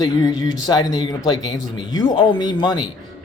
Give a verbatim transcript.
that you you deciding that you're gonna play games with me. You owe me money.